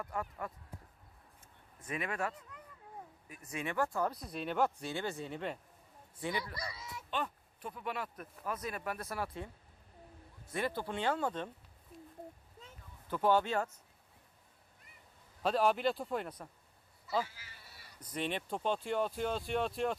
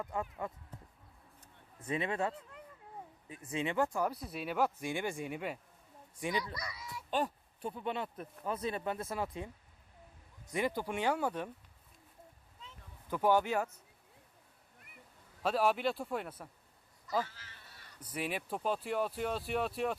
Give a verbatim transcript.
At at at. Zeynep'e de at. E, Zeynep'e at abisi. Zeynep'e at. Zeynep'e Zeynep'e. Zeynep. Ah topu bana attı. Al Zeynep ben de sana atayım. Zeynep topu niye almadın? Topu abiye at. Hadi abiyle top oynasan. Ah. Zeynep topu atıyor atıyor atıyor atıyor.